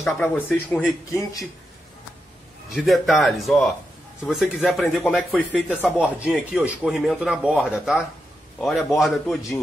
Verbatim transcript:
mostrar para vocês com requinte de detalhes, ó. Se você quiser aprender como é que foi feita essa bordinha aqui, ó, escorrimento na borda, tá? Olha a borda todinha.